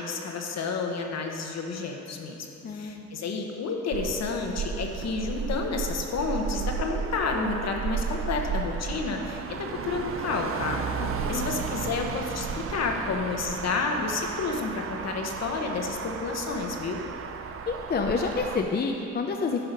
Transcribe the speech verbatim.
escavação e análise de objetos mesmo. Hum. Mas aí, o interessante é que juntando essas fontes, dá para montar um retrato mais completo da rotina e da cultura local, tá? Mas se você quiser, eu posso te explicar como esses dados se cruzam para contar a história dessas populações, viu? Então, eu já percebi que quando essas